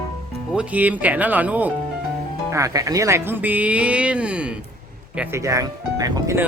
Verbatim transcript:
โอ้ทีมแกะแล้วเหรอลูกอ่าแกะอันนี้อะไรเครื่องบินแกะเสร็จยังไหนของพี่เน